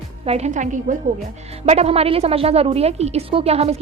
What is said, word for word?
Right hand side के equal हो गया। बट अब हमारे लिए समझना ज़रूरी है कि इसको क्या हम